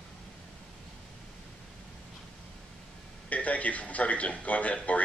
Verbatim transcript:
Okay, thank you from Fredericton. Go ahead, Corey.